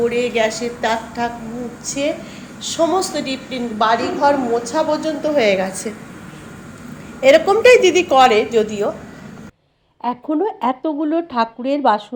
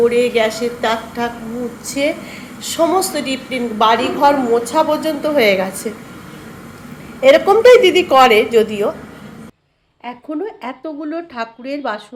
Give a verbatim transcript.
করে গ্যাসের তাক ঠাক মুছছে, সমস্ত ডিপ ক্লিন, বাড়িঘর মোছা পর্যন্ত হয়ে গেছে। এরকমটাই দিদি করে যদিও। এখনো এতগুলো ঠাকুরের বাসন